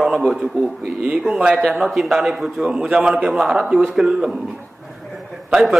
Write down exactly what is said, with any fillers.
Ono mbok cukupi, iku nglecehno cintane bojomu zaman ki melarat ya wis gelem. Tapi